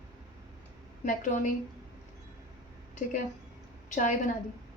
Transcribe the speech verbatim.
Macaroni, ठीक है, चाय बना दी।